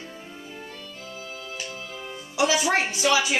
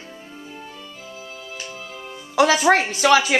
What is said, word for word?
Oh, that's right. We still actually have